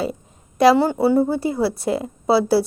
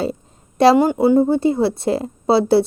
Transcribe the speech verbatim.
তেমন অনুভূতি হচ্ছে পদ্মজা।